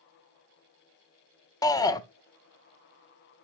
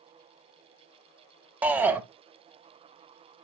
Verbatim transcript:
Oh!